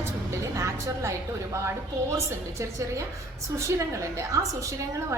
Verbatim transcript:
ചുണ്ടിൽ നാച്ചുറലായിട്ട് ഒരുപാട് പോർസ് ഉണ്ട്, ചെറിയ ചെറിയ സുഷിരങ്ങളുണ്ട്. ആ സുഷിരങ്ങൾ